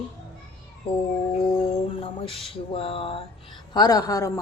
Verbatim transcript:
ओम नमः शिवाय. हर हर